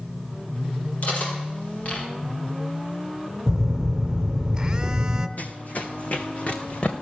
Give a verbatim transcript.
(no speech)